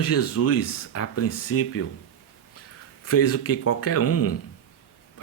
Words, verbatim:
Jesus, a princípio, fez o que qualquer um